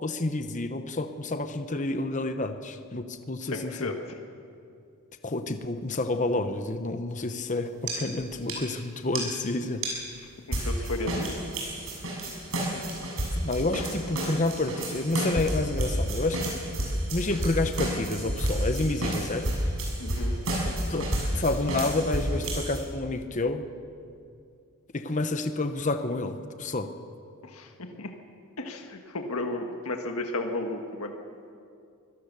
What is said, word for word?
ou Series Z, o pessoal começava a cometer ilegalidades, pelo que pelo que se cem por cento. Tipo, tipo, começar a roubar lojas. Eu não, não sei se isso é propriamente uma coisa muito boa de se dizer. Começou de faria. Ah, eu acho que tipo, pegar partidas, uma cena é mais engraçada. Eu acho que, imagina pegar as partidas ao pessoal, és invisível, certo? Uhum. Sabe, do nada vais, vais tipo, para casa de um amigo teu e começas tipo a gozar com ele, tipo só. O bro começa a deixar o maluco, mano.